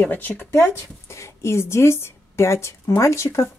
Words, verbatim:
девочек пять и здесь пять мальчиков.